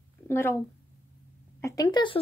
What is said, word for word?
little, I think this was